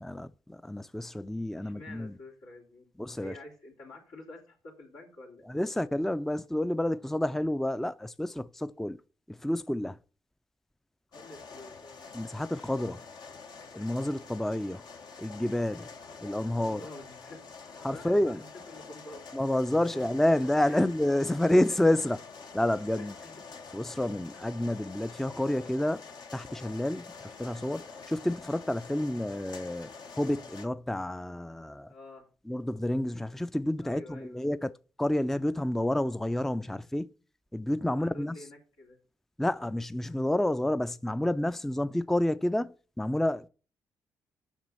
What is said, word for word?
لا لا، انا سويسرا دي انا اشمعنى مجنون. سويسرا دي؟ بص يا ايه، باشا، عايز انت معاك فلوس عايز تحطها في البنك ولا ايه؟ انا لسه هكلمك بس تقول لي بلد اقتصادها حلو بقى، لا سويسرا اقتصاد كله، الفلوس كلها، كل الفلوس اه. المساحات الخضراء، المناظر الطبيعيه، الجبال، الانهار، الله باشا انت حرفيا. هتشوف المحافظات. ما بهزرش، اعلان ده اعلان سفريه سويسرا. لا لا بجد، سويسرا من اجمد البلاد، فيها قريه كده تحت شلال، شفت لها صور. شفت انت اتفرجت على فيلم آه، هوبيت اللي هو بتاع اه لورد اوف ذا رينجز، مش عارف إيه؟ شفت البيوت ايوه بتاعتهم اللي ايوه. هي كانت قريه اللي هي بيوتها مدوره وصغيره ومش عارف ايه، البيوت معموله على طول بنفس. هناك كده. لا مش مش مدوره وصغيره بس، معموله بنفس نظام، في قريه كده معموله